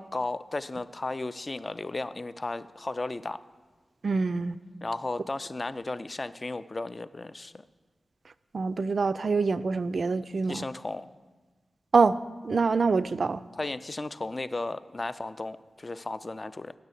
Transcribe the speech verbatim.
高，但是呢，它又吸引了流量，因为它号召力大。嗯，然后当时男主叫李善均，我不知道你认不认识，哦，不知道他有演过什么别的剧《寄吗？生虫》，哦，那那我知道。他演《寄生虫》那个男房东，就是房子的男主人。